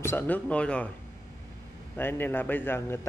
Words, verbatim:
sợ nước nôi rồi. Đấy, nên là bây giờ người ta